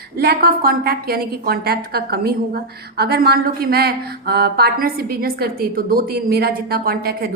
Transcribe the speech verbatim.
Lack of contact यानी कि contact का कमी होगा। अगर मान लो कि मैं पार्टनरशिप बिजनेस करती तो दो तीन मेरा जितना कॉन्टैक्ट है